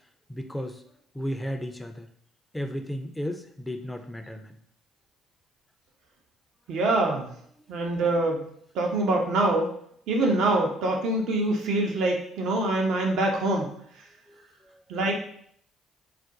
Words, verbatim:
because we had each other. Everything else did not matter, man. Yeah, and uh, talking about now, even now, talking to you feels like you know I'm I'm back home. Like